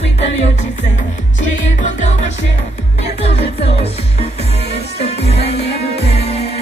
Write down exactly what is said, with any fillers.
pytają ci se, czy jej podoba się, nie to, że coś.